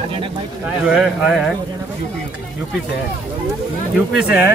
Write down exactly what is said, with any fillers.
जो है आए हैं यूपी यूपी से है यूपी से है